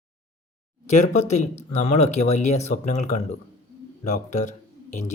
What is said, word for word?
ചെറുപ്പത്തിൽ നമ്മളൊക്കെ വലിയ സ്വപ്നങ്ങൾ കണ്ടു. Doctor, engineer